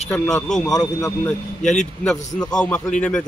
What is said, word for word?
شكرنا الله ومعروفين يعني بتنا في الزنقه وما خلينا